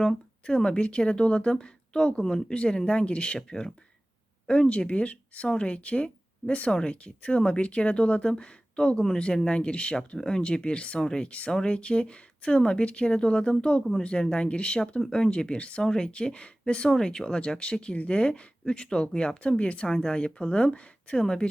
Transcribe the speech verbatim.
Tığıma bir kere doladım. Dolgumun üzerinden giriş yapıyorum. Önce bir, sonra iki ve sonra iki. Tığıma bir kere doladım. Dolgumun üzerinden giriş yaptım. Önce bir, sonra iki, sonra iki. Tığıma bir kere doladım. Dolgumun üzerinden giriş yaptım. Önce bir, sonra iki ve sonra iki olacak şekilde üç dolgu yaptım. Bir tane daha yapalım. Tığıma bir